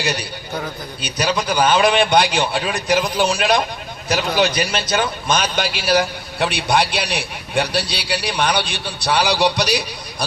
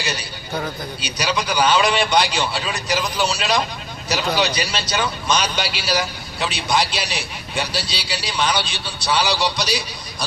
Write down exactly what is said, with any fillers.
ఈ తిరుపతి రావడమే భాగ్యం. అటువంటి తిరుపతిలో ఉండడం, తిరుపతిలో జన్మించడం మహద్భాగ్యం కదా. కాబట్టి ఈ భాగ్యాన్ని వ్యర్థం చేయకండి. మానవ జీవితం చాలా గొప్పది.